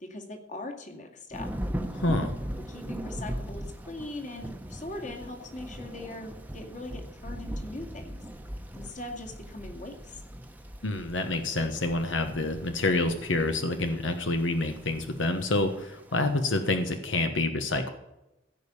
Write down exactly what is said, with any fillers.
because they are too mixed up. Huh. Keeping recyclables clean and sorted helps make sure they are get really get turned into new things instead of just becoming waste. Mm, that makes sense. They want to have the materials pure so they can actually remake things with them. So, what happens to things that can't be recycled?